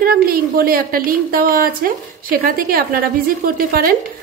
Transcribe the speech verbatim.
Telegram link বলে একটা link দেওয়া আছে, সেখান থেকে আপনারা ভিজিট করতে পারেন।